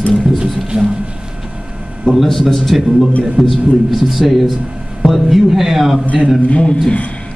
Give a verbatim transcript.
This is John. But let's let's take a look at this, please. It says, "But you have an anointing."